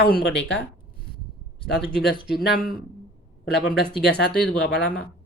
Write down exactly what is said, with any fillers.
tahun merdeka. Setelah tujuh belas tujuh puluh enam ke delapan belas tiga puluh satu itu berapa lama?